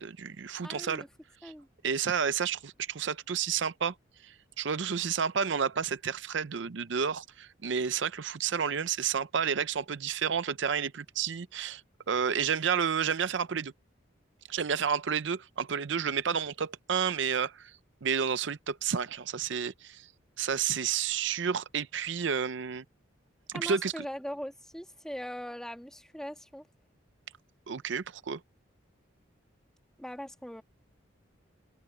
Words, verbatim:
de- du, du foot Ah en oui, salle. le futsal. Et ça, et ça je trouve, je trouve ça tout aussi sympa. Je trouve ça tout aussi sympa, mais on n'a pas cet air frais de, de dehors. Mais c'est vrai que le futsal en lui-même, c'est sympa. Les règles sont un peu différentes, le terrain il est plus petit. Euh, et j'aime bien le, j'aime bien faire un peu les deux. J'aime bien faire un peu les deux. Un peu les deux, je le mets pas dans mon top un, mais, euh, mais dans un solide top cinq, hein. Ça c'est, ça c'est sûr. Et puis, euh, et Ah, puis moi, toi, ce qu'est-ce que que. j'adore aussi, c'est euh, la musculation. Ok, pourquoi? Bah, parce que